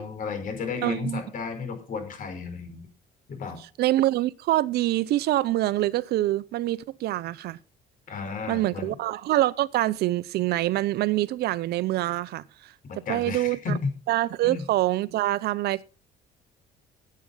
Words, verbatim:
อะไรอย่างเงี้ยจะได้เลี้ยงสัตว์ได้ไม่รบกวนใครอะไรอย่างงี้หรือเปล่าในเมืองข้อดีที่ชอบเมืองเลยก็คือมันมีทุกอย่างอะค่ะอ่ามันเหมือนกับว่าถ้าเราต้องการสิ่งสิ่งไหนมันมันมีทุกอย่างอยู่ในเมืองอะค่ะจะไปเหมือนกัน ดูหนังจะซื้อของจะทำอะไร